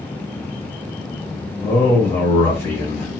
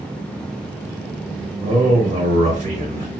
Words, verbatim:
Oh, the ruffian.